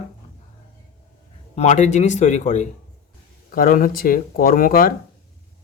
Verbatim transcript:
মাটির জিনিস তৈরি করে, কারণ হচ্ছে কর্মকার